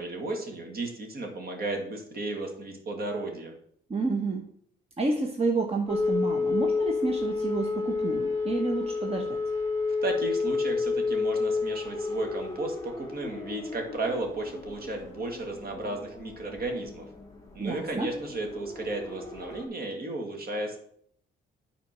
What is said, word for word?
или осенью действительно помогает быстрее восстановить плодородие. Мгм. А если своего компоста мало, можно ли смешивать его с покупным? Или лучше подождать? В таких случаях все-таки можно смешивать свой компост с покупным, ведь, как правило, почва получает больше разнообразных микроорганизмов. Ну и, Ясно. конечно же, это ускоряет восстановление и улучшает